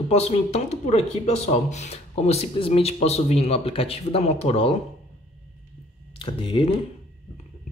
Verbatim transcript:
Eu posso vir tanto por aqui, pessoal, como eu simplesmente posso vir no aplicativo da Motorola. Cadê ele?